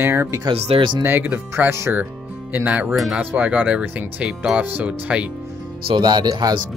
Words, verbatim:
there because there's negative pressure in that room. That's why I got everything taped off so tight, so that it has